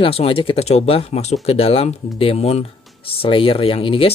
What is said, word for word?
Langsung aja kita coba masuk ke dalam Demon Slayer yang ini guys.